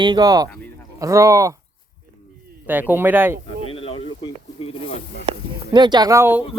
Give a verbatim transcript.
นี่ก็รอแต่คงไม่ได้เนื่องจากเรา